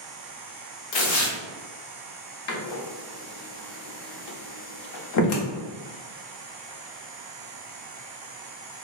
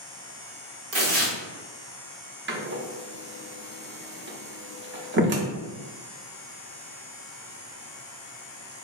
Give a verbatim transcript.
(no speech)